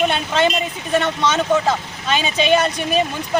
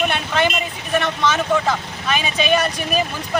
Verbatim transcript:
and primary citizen of Manukota. ఆయన చేయాల్సింది municipal